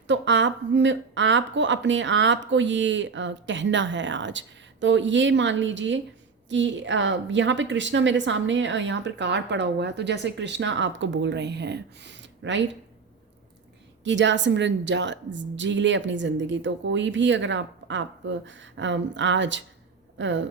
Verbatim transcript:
तो आप में आपको अपने आप को ये आ, कहना है आज। तो ये मान लीजिए कि यहाँ पे कृष्णा मेरे सामने यहाँ पर कार्ड पड़ा हुआ है, तो जैसे कृष्णा आपको बोल रहे हैं राइट कि जा सिमरन जा, जी ले अपनी ज़िंदगी। तो कोई भी अगर आप आप आज